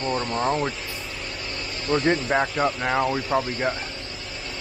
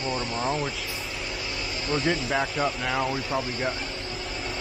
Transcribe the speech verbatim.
tomorrow, which we're getting backed up now. We probably got